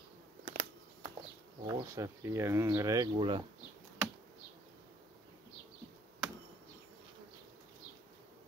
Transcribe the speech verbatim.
Oh, Safi yang regular.